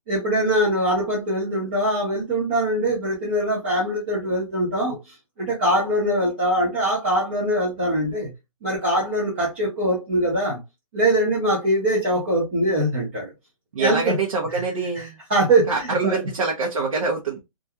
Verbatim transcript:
ఎప్పుడైనా నువ్వు అనపర్తి వెళ్తుంటావా? "ఆ! వెళ్తుంటానండి. ప్రతి నెల ఫ్యామిలీతోటి వెళ్తుంటాం." అంటే "కార్‌లోనే వెళ్తావా?" అంటే "ఆ! కార్‌లోనే వెళ్తానండి." "మరి కార్‌లోని ఖర్చు ఎక్కువవుతుంది గదా!" "లేదండి మాకు ఇదే చౌకవుతుంది" అనేసంటాడు. ఎంత ఎలాగండి చవకనేది? అదే కార్‌లో వెళ్తే చలక చవకనే అవుతుంది.